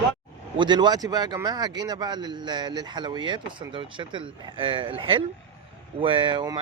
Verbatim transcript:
ودلوقتي بقى يا جماعه جينا بقى للحلويات والسندوتشات الحلو ومع